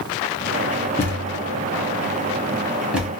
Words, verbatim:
(no speech)